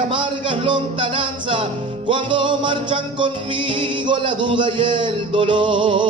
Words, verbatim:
Amargas lontananzas cuando marchan conmigo la duda y el dolor.